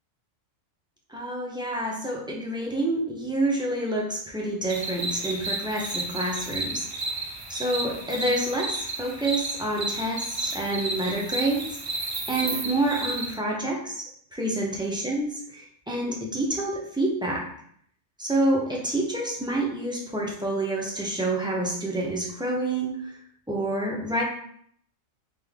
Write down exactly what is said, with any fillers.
Oh, yeah. So uh, grading usually looks pretty different in progressive classrooms. So uh, there's less focus on tests and letter grades and more on projects, presentations, and detailed feedback. So uh, teachers might use portfolios to show how a student is growing or write